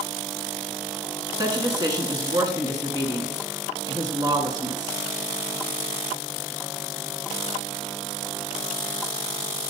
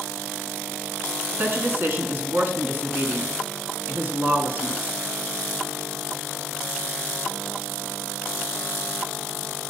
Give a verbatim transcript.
Such a decision is worse than disobedience. It is lawlessness.